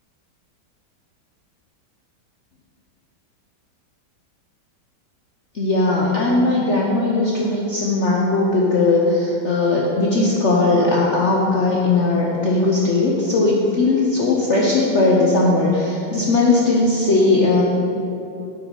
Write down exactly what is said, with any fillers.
Yeah, and my grandma used to make some mango pickle, uh, which is called uh, avamkai in our Telugu state. So it feels so freshly for the summer. The smell still say uh,